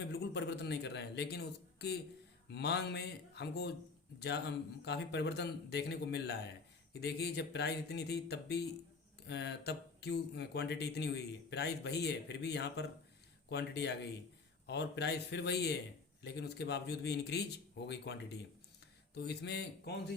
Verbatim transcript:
बिल्कुल परिवर्तन नहीं कर रहे हैं, लेकिन उसकी मांग में हमको जा काफ़ी परिवर्तन देखने को मिल रहा है कि देखिए जब प्राइस इतनी थी तब भी तब क्यों क्वांटिटी इतनी हुई, प्राइस वही है फिर भी यहाँ पर क्वांटिटी आ गई, और प्राइस फिर वही है लेकिन उसके बावजूद भी इंक्रीज हो गई क्वांटिटी। तो इसमें कौन सी